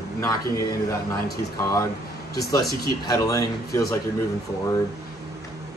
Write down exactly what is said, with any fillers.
knocking it into that nine teeth cog just lets you keep pedaling, feels like you're moving forward.